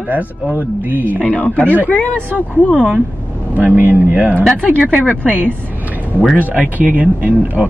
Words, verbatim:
That's O D. I know, but the aquarium is so cool. I mean, yeah. That's like your favorite place. Where's IKEA again? In oh,